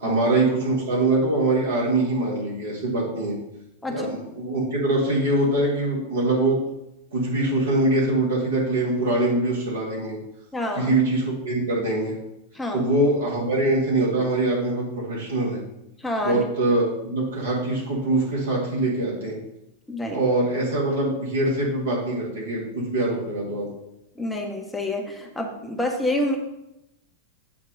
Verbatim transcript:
हमारा ही कुछ नुकसान हुआ है तो हमारी आर्मी ही मान लेगी, ऐसी बात नहीं है। अ, अच्छा। उनकी तरफ से ये होता है कि मतलब वो कुछ भी सोशल मीडिया से उल्टा-सीधा क्लेम पुरानी वीडियोज़ चला देंगे, किसी हाँ, भी चीज़ को क्लेम कर देंगे। तो हाँ, वो हमारे एंड से नहीं होता, हमारी आर्मी बहुत प्रोफेशनल है। हाँ, बहुत अ, मतलब हर चीज़ को प्रूफ़ के साथ ही लेके आते हैं राइट। और ऐसा मतलब हेरफेर पे बात नहीं करते कि कुछ भी आरोप लगा दो आप। नहीं, नहीं, सही है। अब बस यही उम्मीद